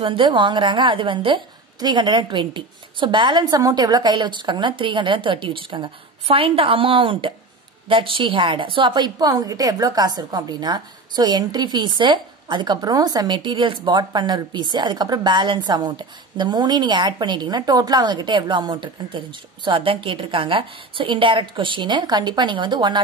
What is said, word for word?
வந்து வாங்குறாங்க அது வந்து three hundred twenty. So balance amount எவ்வளவு கையில வச்சிருக்காங்கன்னா three hundred thirty வச்சிருக்காங்க. Find the amount that she had. So அப்ப இப்போ அவங்க கிட்ட எவ்வளவு காசு இருக்கும் அப்படினா so entry fees அதுக்கு அப்புறம் some materials bought பண்ண rupees அதுக்கு அப்புறம் balance amount இந்த மூணையும் நீங்க ஆட் பண்ணிட்டீங்கன்னா டோட்டலா அவங்க கிட்ட எவ்வளவு அமௌண்ட் இருக்குன்னு தெரிஞ்சிரும். சோ அதான் கேட்டிருக்காங்க. சோ இன்டைரக்ட் क्वेश्चन கண்டிப்பா நீங்க வந்து one